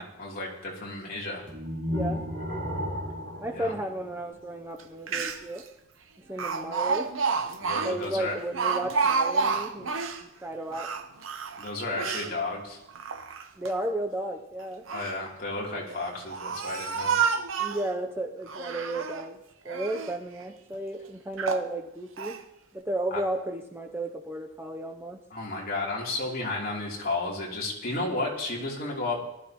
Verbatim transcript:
I was like, they're from Asia. Yeah. My friend yeah. had one when I was growing up and it was really cute. His name is Marley. Yeah, it was like are... when we watched Marley, he cried a lot. Those are actually dogs. They are real dogs, yeah. Oh yeah, they look like foxes, that's why I didn't know. Yeah, that's, a, that's why they're real dogs. They're really friendly actually, and kind of like goofy, but they're overall pretty smart. They're like a border collie almost. Oh my god, I'm so behind on these calls. It just, you know what? Shiva's gonna go up